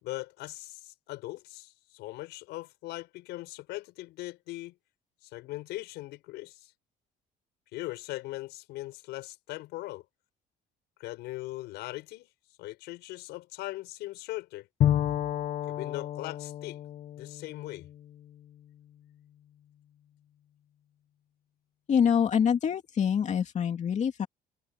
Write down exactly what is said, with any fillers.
But as adults, so much of life becomes repetitive that the segmentation decreases. Fewer segments means less temporal granularity, so it reaches of time seems shorter, even though clocks tick the same way. You know, another thing I find really fascinating